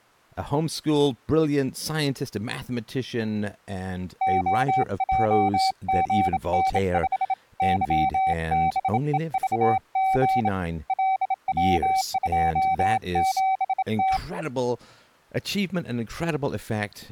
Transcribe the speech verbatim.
A homeschooled, brilliant scientist, a mathematician, and a writer of prose that even Voltaire envied, and only lived for thirty-nine years. And that is incredible achievement, an incredible effect,